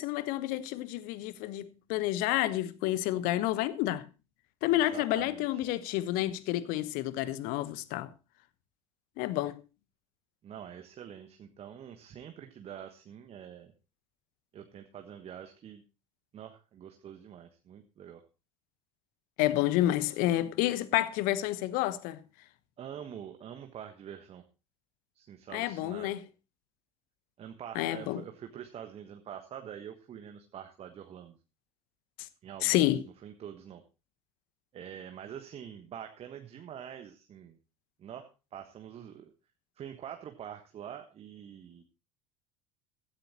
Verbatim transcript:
Você não vai ter um objetivo de vi de de planejar, de conhecer lugar novo, aí não dá. Então é melhor trabalhar e ter um Exatamente. objetivo, né, de querer conhecer lugares novos, tal. É bom. Não, é excelente. Então, sempre que dá assim, é, eu tento fazer uma viagem que, não, é gostoso demais, muito legal. É bom demais. Eh, e esse parque de diversões você gosta? Amo, amo parque de diversão. Sim, Ah, é bom, na, né? ano Ah, é passado, eu, eu bom. fui para os Estados Unidos ano passado, aí eu fui, né, nos parques lá de Orlando, em alguns, não Sim. fui em todos não. É, mas assim, bacana demais, assim, nó, passamos os, fui em quatro parques lá e